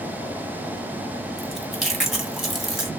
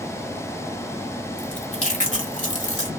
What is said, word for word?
(no speech)